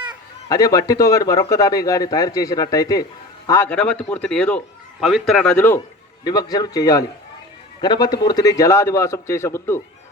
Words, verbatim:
అదే మట్టితో కానీ మరొకదాన్ని కానీ తయారు చేసినట్టయితే ఆ గణపతి మూర్తిని ఏదో పవిత్ర నదిలో నిమజ్జనం చేయాలి. గణపతి మూర్తిని జలాదివాసం చేసే ముందు